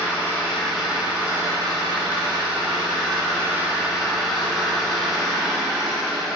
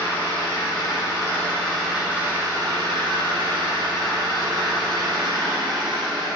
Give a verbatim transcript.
(no speech)